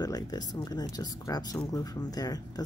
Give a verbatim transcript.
Like this, I'm gonna just grab some glue from there. That's